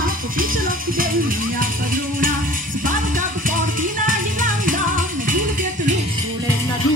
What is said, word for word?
Ufficio l'occhio che mi appadrona, si parla capo forti,